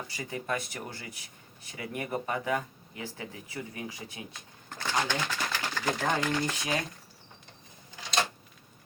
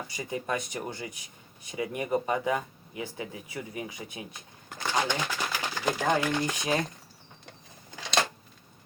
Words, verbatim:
przy tej paście użyć średniego pada, jest wtedy ciut większe cięcie. Ale wydaje mi się,